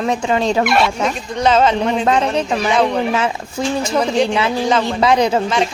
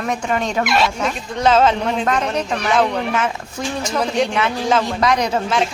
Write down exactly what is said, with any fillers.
અમે ત્રણેય રમતા હતા. મને બારે ગઈ તો મારી ફૂઈની છોકરી નાની બારે રમતી.